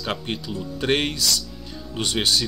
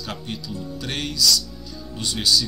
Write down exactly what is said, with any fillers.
capítulo três, dos versículos